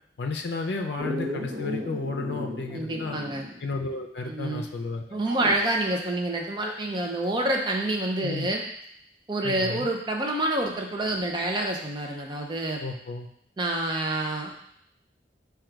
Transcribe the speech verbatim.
மனுஷனாவே வாழ்ந்து கடைசி வரைக்கும் ஓடணும் அப்படிங்கிறது தான் கண்டிப்பாங்க. என்னோட ஒரு கருத்தா ம். நான் சொல்லுவேன். ரொம்ப அழகா நீங்க சொன்னீங்க. நிஜமாலுமே இங்க அந்த ஓடுற தண்ணி வந்து ம். ஒரு ம்ஹ்ம். ஒரு பிரபலமான ஒருத்தர் கூட இந்த டயலாக்க சொன்னாருங்க. அதாவது ஓஹோ! நான்